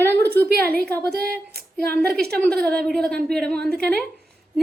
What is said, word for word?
madam కూడా చూపించాలి, కాకపోతే ఇక అందరికి ఇష్టం ఉంటుంది కదా వీడియోలో కనిపించడం, అందుకనే